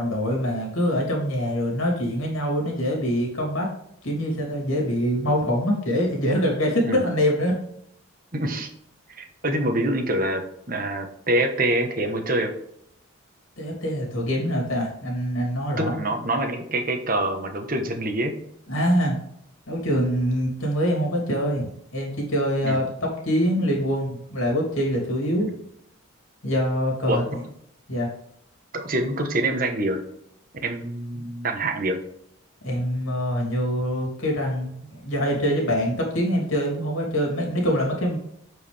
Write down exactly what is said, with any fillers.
đội mà cứ ở trong nhà rồi nói chuyện với nhau nó dễ bị combat, kiểu như sao ta, dễ bị mâu thuẫn á, dễ dễ được gây xích mích anh em nữa. Ơ thế một ví dụ như kiểu là à, tê ép tê ấy, thì em có chơi không? tê ép tê là tựa game nào ta, anh anh nói Tức là rõ. nó nó là cái cái cái cờ mà đấu trường chân lý ấy. À, đấu trường chân lý em không có chơi, em chỉ chơi Ừ. uh, tốc chiến, liên quân, lại bút chi là chủ yếu. Do cờ Ủa, thì dạ tốc chiến tốc chiến em danh gì rồi? Em đẳng hạng gì rồi? em uh, hình như cái răng do em chơi với bạn tốc chiến em chơi em không có chơi mấy, nói chung là mấy cái